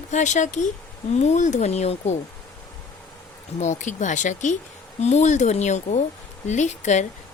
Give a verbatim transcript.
भाषा की मूल ध्वनियों को मौखिक भाषा की मूल ध्वनियों को लिखकर